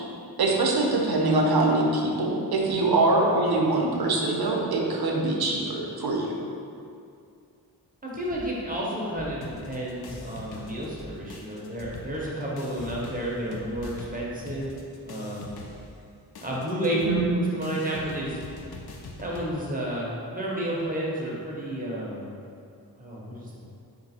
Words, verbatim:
especially depending on how many people. If you are only one person, though, it could be cheaper for you. I feel like it also kind of depends on meal service. You know, there there's a couple of them out there that are more expensive. Um, uh, Blue Apron comes to mind. That one is that one's uh, their meal plans are pretty. Um, oh, what is